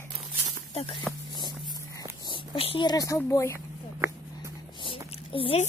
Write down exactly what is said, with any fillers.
Так. Пошли разнобой. Здесь